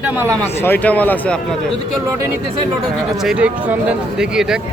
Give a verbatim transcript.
ছয়টা মাল আছে আপনাদের, যদি কেউ লটে নিতে চায় লটে দিতে। আচ্ছা, এটা একটু কম দেন দেখি এটা।